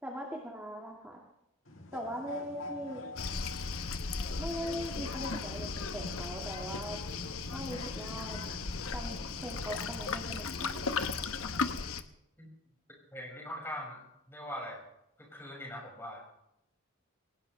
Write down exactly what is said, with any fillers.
แต่ว่าติดมานานแล้วนะคะแต่ว่าไม่ไม่ได้มีความสนใจในเสียงเขาแต่ว่าไม่รู้สึกว่าการเพลงเขาทำไมไม่สนุกเพลงที่ค่อนข้างเรียกว่าอะไรคือคืนนี่นะผมว่า